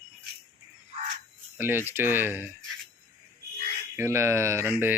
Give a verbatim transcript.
தள்ளி வச்சுட்டு இதில் ரெண்டு